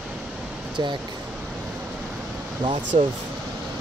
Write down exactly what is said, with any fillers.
deck. Lots of